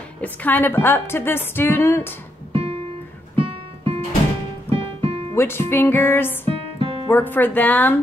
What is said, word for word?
It's kind of up to the student which fingers work for them.